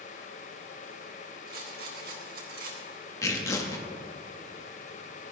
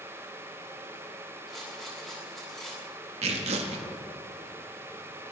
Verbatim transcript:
(no speech)